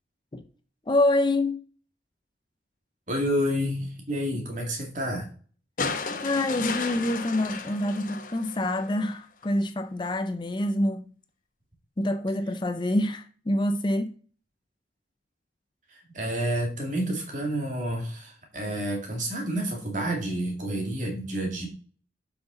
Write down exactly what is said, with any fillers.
Oi, Oi, oi. E aí, como é que você tá? ai, esse dia eu tô andado andado um pouco cansada, coisa de faculdade mesmo, muita coisa para fazer. E você? É, também tô ficando é, cansado, né? Faculdade, correria, dia a dia.